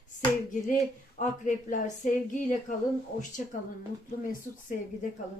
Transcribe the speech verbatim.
Sevgili akrepler, sevgiyle kalın, hoşça kalın, mutlu mesut sevgide kalın.